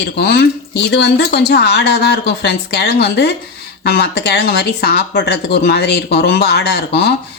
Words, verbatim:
இருக்கும். இது வந்து கொஞ்சம் ஆடாக தான் இருக்கும் ஃப்ரெண்ட்ஸ். கிழங்கு வந்து நம்ம மற்ற கிழங்கு மாதிரி சாப்பிட்றதுக்கு ஒரு மாதிரி இருக்கும், ரொம்ப ஆடாக இருக்கும்.